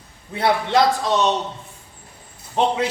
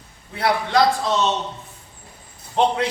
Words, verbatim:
We have lots of operation